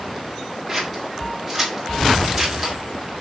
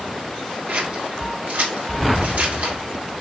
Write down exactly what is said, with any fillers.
(no speech)